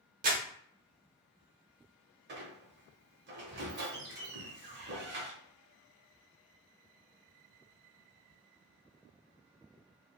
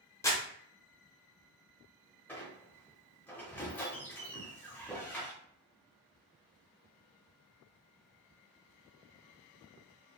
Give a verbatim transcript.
(no speech)